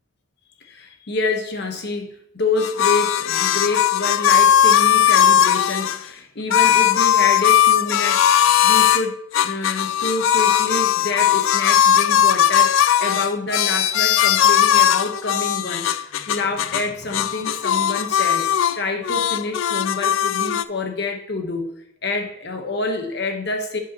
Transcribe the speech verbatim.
Yes, Jhansi, those breaks, breaks were like tiny celebrations. Even if we had a few minutes, we should uh, to quickly grab snacks, drink water about the last night, complaining about coming one, laugh at something someone said, try to finish homework we forget to do, at uh, all at the same